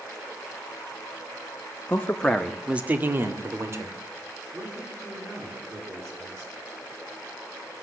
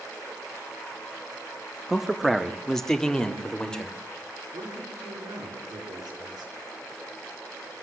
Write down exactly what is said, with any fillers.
Gopher Prairie was digging in for the winter.